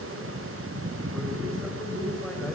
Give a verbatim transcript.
(no speech)